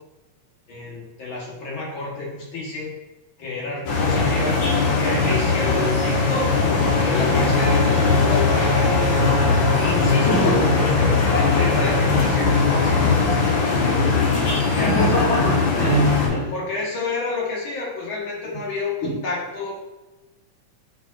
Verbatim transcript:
eh, de la Suprema Corte de Justicia, que era Arturo Saavedra, que hicieron un dicto de la Corte. Porque eso era lo que hacía, pues realmente no había un contacto